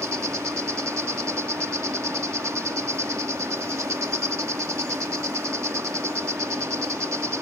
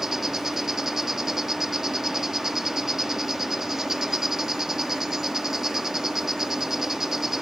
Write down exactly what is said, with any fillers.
(no speech)